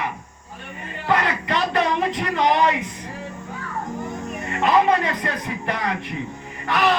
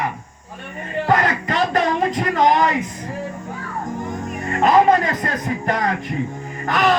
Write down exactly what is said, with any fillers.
para cada um de nós. Há uma necessidade. Há